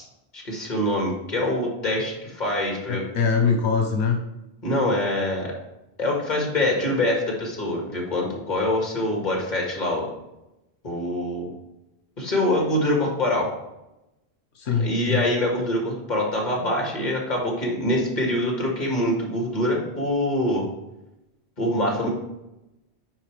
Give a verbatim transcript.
Esqueci o nome, que é o teste que faz. pra- É a glicose, né? Não, é. É o que faz o B F, tira o B F da pessoa, ver quanto, qual é o seu body fat lá, o, o, o seu a gordura corporal. Sim, E aí sim. minha gordura corporal estava baixa e acabou que nesse período eu troquei muito gordura por, por massa.